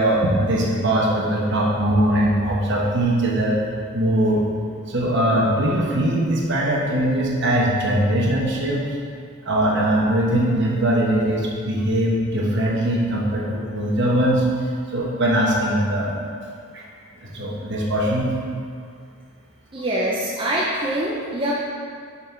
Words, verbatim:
this pause people talk more and observe each other more. So, uh, do you feel this pattern changes as generation shifts, or uh, do you think younger relatives behave differently compared to older ones? So, when asking uh, so this question. Yes, I think young